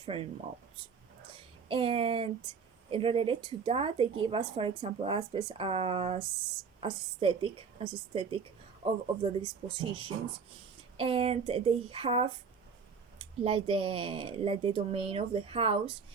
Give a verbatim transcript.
different modes. And related to that, they give us, for example, aspects as, as aesthetic, as aesthetic of, of the dispositions. And they have like the like the domain of the house,